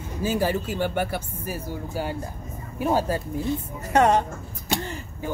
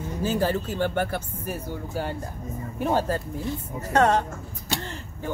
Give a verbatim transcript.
Nenga looking my backups is Oluganda. You know what that means? Okay.